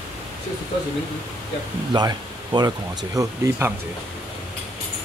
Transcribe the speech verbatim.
来，我来看一下，好，你捧一下。